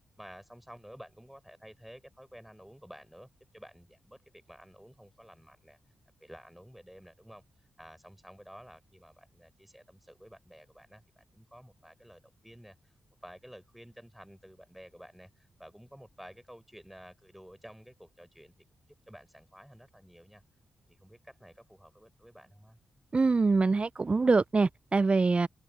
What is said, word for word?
Mà song song nữa bạn cũng có thể thay thế cái thói quen ăn uống của bạn nữa, giúp cho bạn giảm bớt cái việc mà ăn uống không có lành mạnh nè, đặc biệt là ăn uống về đêm nè, đúng hông? À, song song với đó là khi mà bạn, à, chia sẻ tâm sự với bạn bè của bạn á, thì bạn cũng có một vài cái lời động viên nè, một vài cái lời khuyên chân thành từ bạn bè của bạn nè, và cũng có một vài cái câu chuyện, à, cười đùa ở trong cái cuộc trò chuyện thì cũng giúp cho bạn sảng khoái hơn rất là nhiều nha. Thì không biết cách này có phù hợp với với với bạn không ha? Ừm, mình thấy cũng được nè, tại vì, à